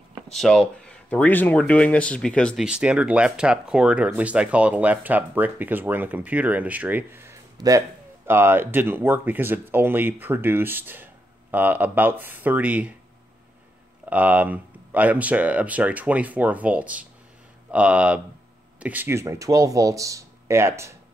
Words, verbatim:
So the reason we're doing this is because the standard laptop cord, or at least I call it a laptop brick because we're in the computer industry, that uh, didn't work because it only produced uh, about thirty, um, I'm sorry, I'm sorry, twenty-four volts. Uh, excuse me, twelve volts at